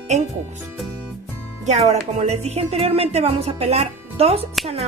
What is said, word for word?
en cubos. Y ahora, como les dije anteriormente, vamos a pelar dos zanahorias.